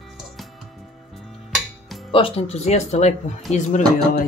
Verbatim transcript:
Pošto entuzijasta lepo izmrvi ovaj